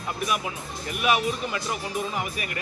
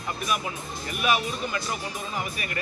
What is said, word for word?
அப்படி தான் பண்ணும். எல்லா ஊருக்கும் மெட்ரோ கொண்டு வரணும்னு அவசியம் கிடையாது.